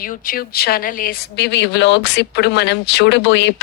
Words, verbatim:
YouTube channel S B వి vlogs. ఇప్పుడు మనం చూడబోయే